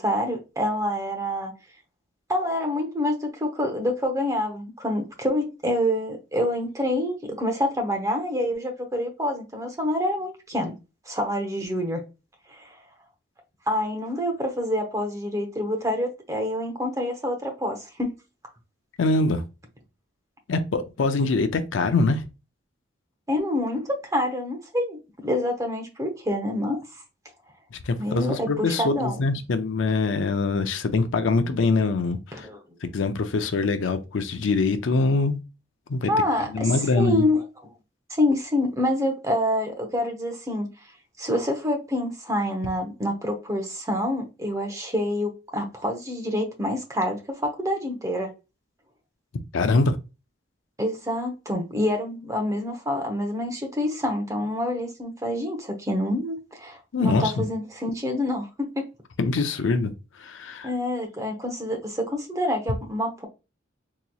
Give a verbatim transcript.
aniversário, ela era ela era muito mais do que o que eu do que eu ganhava. Quando porque eu eu eu entrei eu comecei a trabalhar e aí eu já procurei pós, então meu salário era muito pequeno, salário de júnior. Aí não deu pra fazer a pós de direito tributário, aí eu encontrei essa outra pós. Caramba. É, pó- pós em direito é caro, né? É muito caro, eu não sei exatamente por quê, né, mas Acho que é por causa meio das é professoras, puxadão. né? Acho que, é, é, acho que você tem que pagar muito bem, né? Um- Se você quiser um professor legal pro curso de direito, vai ter que Ah, pagar uma grana, né? sim, sim, sim, mas eu, eh, eu quero dizer assim, se você for pensar em na, na proporção, eu achei o, a pós de direito mais cara do que a faculdade inteira. Caramba. Exato. E era a mesma, fa- a mesma instituição. Então eu olhei assim e falei, gente, isso aqui não, não tá Nossa, fazendo sentido, não. que absurdo. É, é consider- você considerar que é uma